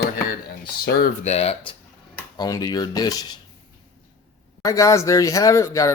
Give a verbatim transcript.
Go ahead and serve that onto your dish. All right, guys, there you have it. We got it